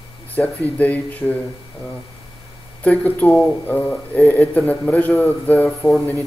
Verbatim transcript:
всякакви идеи, че а, тъй като uh, е Ethernet мрежа, therefore не ни